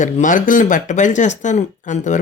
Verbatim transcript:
దుర్మార్గులను బట్టబయలు చేస్తాను. అంతవరకు